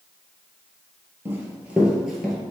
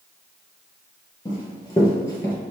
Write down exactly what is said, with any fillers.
(no speech)